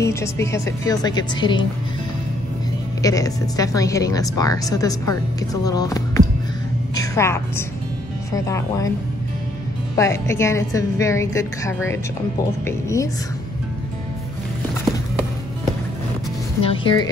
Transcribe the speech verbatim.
just because it feels like it's hitting. It is, it's definitely hitting this bar. So this part gets a little trapped for that one. But again, it's a very good coverage on both babies. Now here